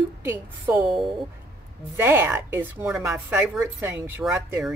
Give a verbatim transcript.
Beautiful. That is one of my favorite things right there.